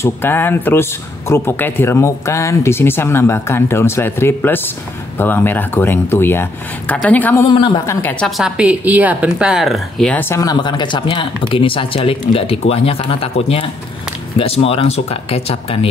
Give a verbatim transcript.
sukan, terus kerupuknya diremukkan. Di sini saya menambahkan daun seledri plus bawang merah goreng tuh ya. Katanya kamu mau menambahkan kecap sapi. Iya, bentar ya, saya menambahkan kecapnya begini saja, Lik, nggak di kuahnya karena takutnya nggak semua orang suka kecap kan ya.